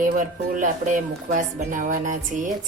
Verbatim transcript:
flavourful આપણે મુખવાસ બનાવવાના છીએ